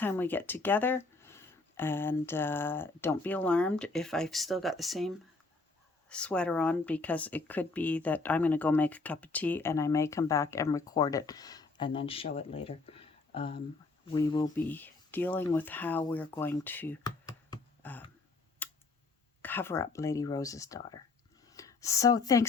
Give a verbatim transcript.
time we get together. And uh, don't be alarmed if I've still got the same sweater on, because it could be that I'm going to go make a cup of tea and I may come back and record it and then show it later. Um, we will be dealing with how we're going to um, cover up Lady Rose's daughter. So thanks.